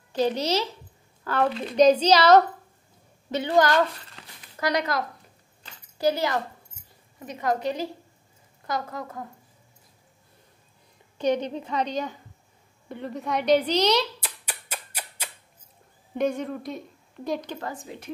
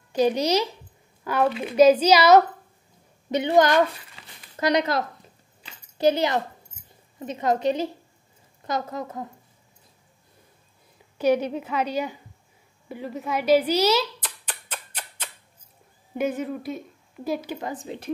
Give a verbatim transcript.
केली आओ, डेजी आओ, बिल्लू आओ, खाना खाओ। केली आओ, अभी खाओ। केली खाओ खाओ खाओ। केली भी खा रही है, बिल्लू भी खा रही है। डेजी डेजी रूठी गेट के पास बैठी।